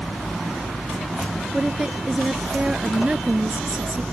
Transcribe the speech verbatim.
What if it isn't up there or nothing is succeeding?